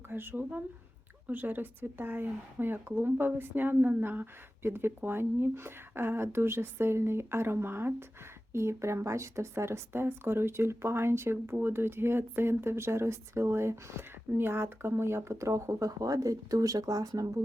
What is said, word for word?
Покажу вам, вже розцвітає моя клумба весняна на підвіконні, дуже сильний аромат. І прям, бачите, все росте, скоро тюльпанчик будуть, гіацинти вже розцвіли, м'ятка моя потроху виходить, дуже класно було.